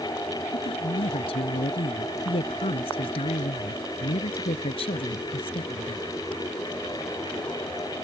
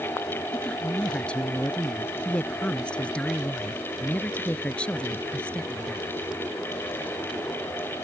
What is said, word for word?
Never to know again, he had promised his dying wife never to give her children a stepmother.